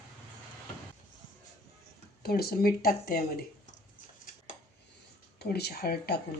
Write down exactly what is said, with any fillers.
थोडंसं मीठ टाकते यामध्ये, थोडीशी हळद टाकून